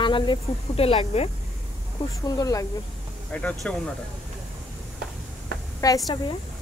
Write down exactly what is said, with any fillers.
বানালে ফুটফুটে লাগবে, খুব সুন্দর লাগবে। এটা হচ্ছে ওন্নাটা। প্রাইসটা ভাইয়া?